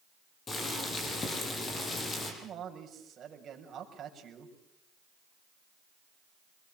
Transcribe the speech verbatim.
Come on, he said again, I'll catch you.